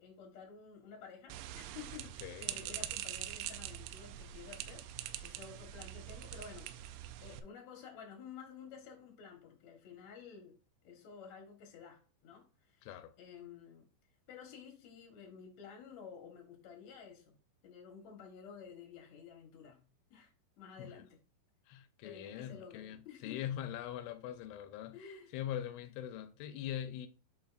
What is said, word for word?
encontrar un, una pareja sí. que me quiera acompañar en estas aventuras que quiero hacer. Ese es otro plan que tengo, pero bueno, eh, una cosa, bueno, es un, más un deseo que un plan, porque al final eso es algo que se da, ¿no? Claro. Eh, pero sí, sí, mi plan o, o me gustaría eso, tener un compañero de, de viaje y de aventura más adelante. Qué bien, qué bien. Sí, ojalá, ojalá pase, la verdad. Sí, me parece muy interesante. Y, y